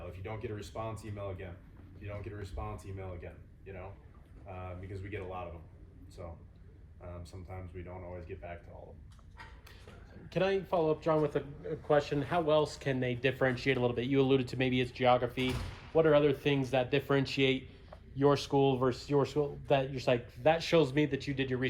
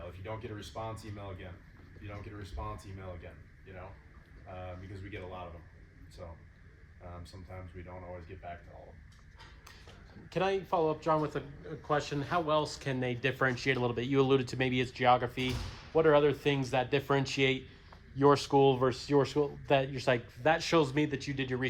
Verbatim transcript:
If you don't get a response, email again. If you don't get a response, email again, you know, uh, because we get a lot of them. So um, sometimes we don't always get back to all of them. Can I follow up, John, with a, a question? How else can they differentiate a little bit? You alluded to maybe it's geography. What are other things that differentiate your school versus your school that you're like, that shows me that you did your research?